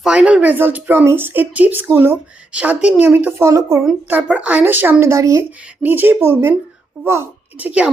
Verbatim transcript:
final result promise এই টিপসগুলো সাত দিন নিয়মিত ফলো করুন, তারপর আয়নার সামনে দাঁড়িয়ে নিজেই বলবেন ওয়াও এটা কি